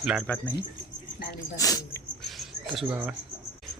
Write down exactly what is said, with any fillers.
દાળ ભાત નહીં, કશું ભાવે